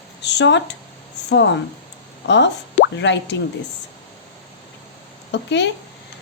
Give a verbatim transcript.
short form of writing this. Okay.